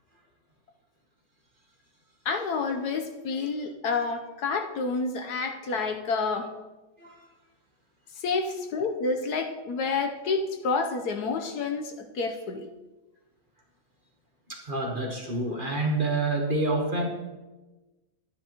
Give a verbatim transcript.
I always feel uh, cartoons act like uh, safe spaces, like where kids process emotions carefully. Uh, that's true, and uh, they often